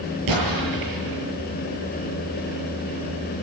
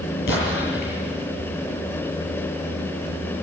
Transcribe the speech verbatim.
(no speech)